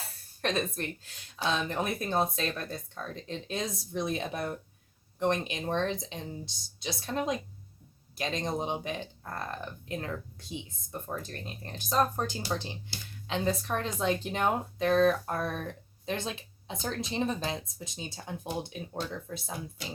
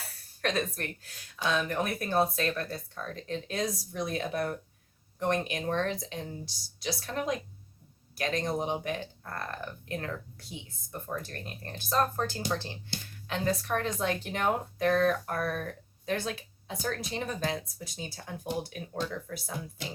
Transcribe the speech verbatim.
for this week. Um, the only thing I'll say about this card, it is really about going inwards and just kind of like getting a little bit of inner peace before doing anything. I just saw fourteen fourteen. And this card is like, you know, there are, there's like a certain chain of events which need to unfold in order for something